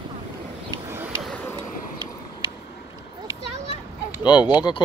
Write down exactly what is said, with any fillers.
Go, walk across.